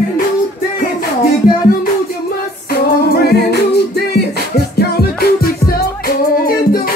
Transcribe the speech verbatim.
Brand new dance, you gotta move your muscle. Brand new dance, it's called a groovy shuffle.